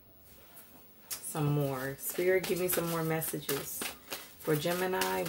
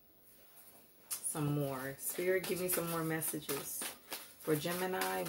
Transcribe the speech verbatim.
some more. Spirit, give me some more messages for Gemini,